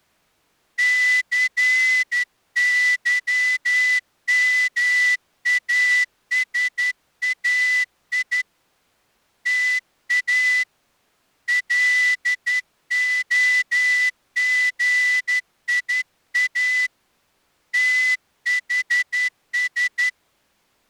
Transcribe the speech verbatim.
(no speech)